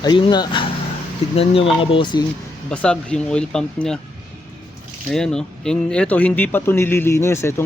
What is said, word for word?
Ayun nga, tignan nyo mga bossing, basag yung oil pump nya. Ayan o, oh. Ito hindi pa to nililinis. Itong